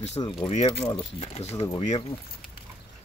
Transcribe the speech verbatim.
Visitas del gobierno, a los jefes del gobierno,